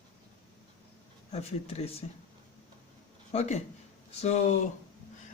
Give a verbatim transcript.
F E three C. Okay, so